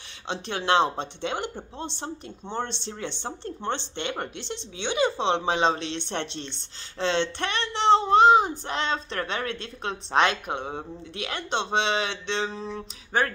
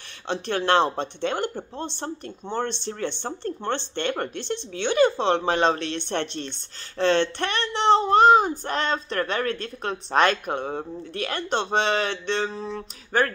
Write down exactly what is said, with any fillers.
until now. But today I will propose something more serious, something more stable. This is beautiful, my lovely Saggies. Uh, ten Wands after a very difficult cycle, um, the end of uh, the um, very